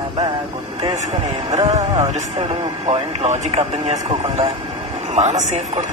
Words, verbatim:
Bag గుర్తేసుకుని Indra అరుస్తాడు. Point logic అర్థం చేసుకోకుండా మాన సేఫ్ కొడుతుంది.